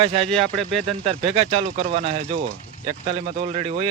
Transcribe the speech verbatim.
આજે આપણે બે દંતાર ભેગા ચાલુ કરવાના છે. જુઓ એકતાલીસ માં તો ઓલરેડી હોય